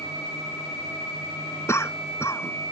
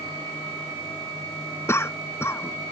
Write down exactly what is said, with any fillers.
(no speech)